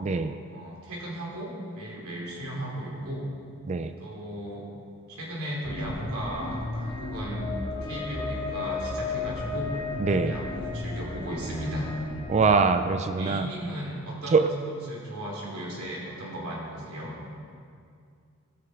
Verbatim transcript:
네, 어, 퇴근하고 매일매일 수영하고 있고, 네, 또 최근에 또 야구가 한국은 케이비오 리그가 시작해가지고 네. 야구 즐겨 보고 있습니다. 와, 그러시구나. A님은 어떤 저, 스포츠 좋아하시고 요새 어떤 거 많이 보세요?